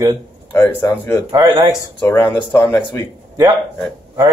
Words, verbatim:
Good? All right, sounds good. All right, thanks. So around this time next week. Yep. All right.